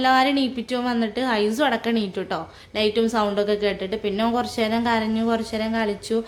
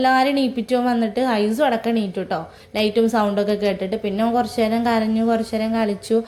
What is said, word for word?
എല്ലാവരും നീപ്പിച്ചോ വന്നിട്ട് ഐസും അടക്കം നീറ്റു കേട്ടോ. ലൈറ്റും സൗണ്ടൊക്കെ കേട്ടിട്ട്. പിന്നെ കുറച്ച് നേരം കരഞ്ഞു, കുറച്ച് നേരം കളിച്ചു.